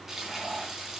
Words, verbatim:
(no speech)